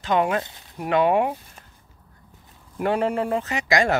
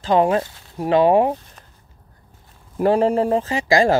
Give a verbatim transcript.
thon á, nó nó nó nó nó khác cái là